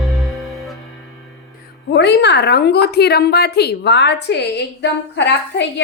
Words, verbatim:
હોળીમાં રંગોથી રમવાથી વાળ છે એકદમ ખરાબ થઈ ગયા.